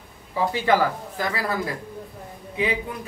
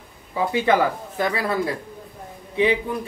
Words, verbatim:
copy colour seven hundred কে কোন